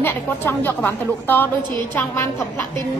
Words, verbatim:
nè để quát trong dọc các bạn từ lụa to đôi chỉ trong ban thẩm platin